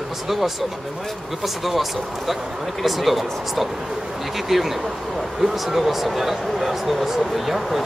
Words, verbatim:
Посадова особа. Ви посадова особа, так? Посадова. Стоп. Який керівник? Ви посадова особа, так? Посадова особа. Я хочу